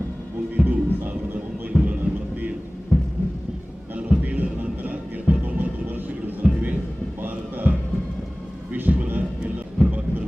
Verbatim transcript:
ಮುಗಿದು ಸಾವಿರದ ಒಂಬೈನೂರ ನಲವತ್ತೇಳು ನಲವತ್ತೇಳರ ನಂತರ ಎಪ್ಪತ್ತೊಂಬತ್ತು ವರ್ಷಗಳು ತಂದಿವೆ. ಭಾರತ ವಿಶ್ವದ ಎಲ್ಲ ಭಕ್ತರು